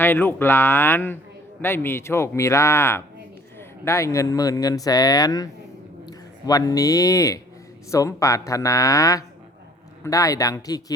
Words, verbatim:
ให้ลูกหลานได้มีโชคมีลาภได้เงินหมื่นเงินแสนวันนี้สมปรารถนาได้ดังที่คิด